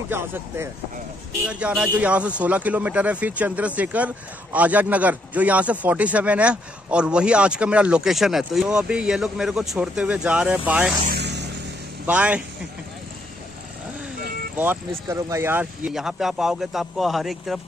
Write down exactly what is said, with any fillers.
जा सकते हैं। इधर जाना है जो यहाँ से सोलह किलोमीटर है, फिर चंद्रशेखर आजाद नगर जो यहाँ से सैंतालीस है और वही आज का मेरा लोकेशन है। तो अभी ये लोग मेरे को छोड़ते हुए जा रहे हैं। Bye bye. बहुत मिस करूंगा यार। यहाँ पे आप आओगे तो आपको हर एक तरफ